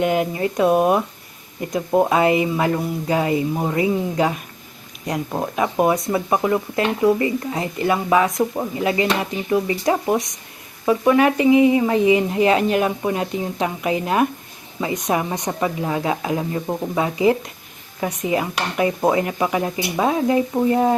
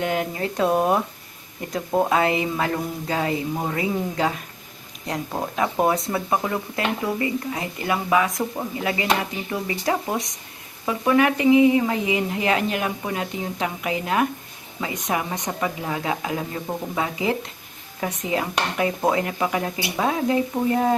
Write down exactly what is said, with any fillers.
Ayan nyo ito. Ito po ay malunggay, moringa. Yan po. Tapos, magpakulo po tayong tubig. Kahit ilang baso po ang ilagay nating tubig. Tapos, pag po nating hihimayin, hayaan niya lang po natin yung tangkay na maisama sa paglaga. Alam niyo po kung bakit? Kasi ang tangkay po ay napakalaking bagay po yan.